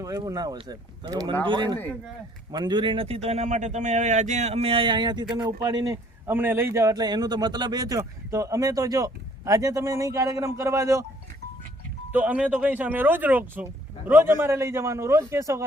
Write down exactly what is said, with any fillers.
એવું ના હોય સાહેબ, તમે મંજૂરી મંજૂરી નથી તો એના માટે તમે હવે આજે અમે અહીંયાથી તમે ઉપાડીને અમને લઈ જાઓ, એટલે એનો તો મતલબ એ થયો. તો અમે તો જો આજે તમે નહીં કાર્યક્રમ કરવા દો તો અમે તો કહીશું અમે રોજ રોકશું, રોજ અમારે લઈ જવાનું, રોજ કેસો